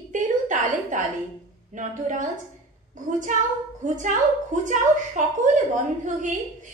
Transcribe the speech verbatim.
তেরু তালে তালে নটরাজ ঘুচাও ঘুচাও ঘুচাও সকল বন্ধ হে